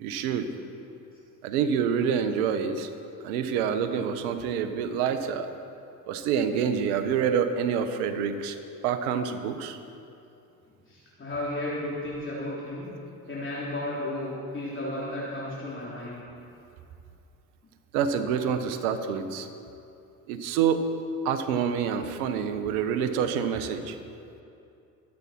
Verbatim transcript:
You should. I think you'll really enjoy it. And if you are looking for something a bit lighter but still engaging, have you read of any of Frederick Backham's books? I have heard good things about him. A Man Called Ove is the one that comes to my mind. That's a great one to start with. It's so heartwarming and funny with a really touching message.